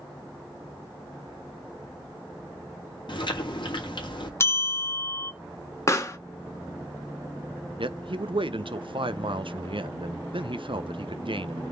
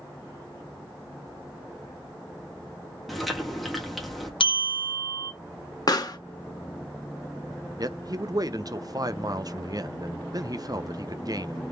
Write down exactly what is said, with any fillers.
Yet he would wait until five miles from the end, and then he felt that he could gain